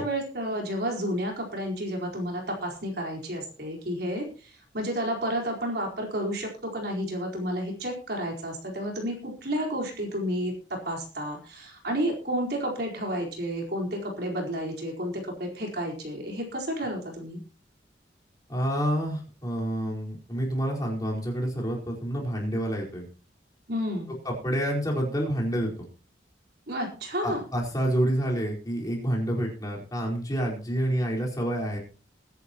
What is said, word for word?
त्यावेळेस अ, जेव्हा जुन्या कपड्यांची जेव्हा तुम्हाला तपासणी करायची असते, की हे म्हणजे त्याला परत आपण वापर करू शकतो का नाही, जेव्हा तुम्हाला हे चेक करायचं असतं, तेव्हा तुम्ही कुठल्या गोष्टी तुम्ही तपासता? आणि कोणते कपडे ठेवायचे, कोणते कपडे बदलायचे, कोणते कपडे फेकायचे, हे कसं ठरवता तुम्ही? अ, अ, मी तुम्हाला सांगतो आमच्याकडे सर्वात प्रथम ना भांडेवाला येतोय. हं. तो कपड्यांच्या बद्दल भांडे देतो. अच्छा! पा पाच सहा जोडी झाले, की एक भांडं भेटणार. तर आमची आजी आणि आईला सवय आहे.